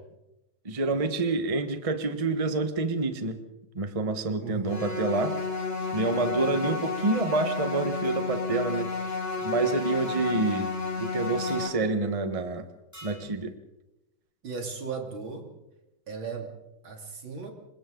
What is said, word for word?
Geralmente é indicativo de lesão de tendinite, né? Uma inflamação no tendão patelar, neumadura ali um pouquinho abaixo da borda inferior da patela, né? Mais ali onde o tendão se insere, né? na, na, na tíbia. E a sua dor, ela é acima